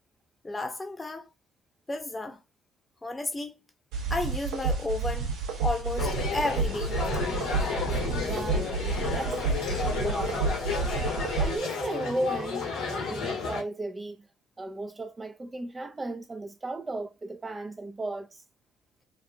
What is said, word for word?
Lasagna, pizza. Honestly, I use my oven almost every day. Yeah, that's I use my oven maybe twice a week. Uh, most of my cooking happens on the stove top with the pans and pots.